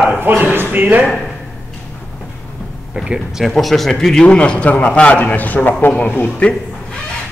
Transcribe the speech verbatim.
Foglio di stile, perché ce ne possono essere più di uno associato a una pagina e si sovrappongono tutti,